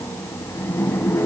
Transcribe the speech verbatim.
(no speech)